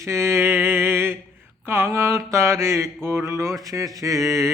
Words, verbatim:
সে কাঙাল তারে করলো শেষে।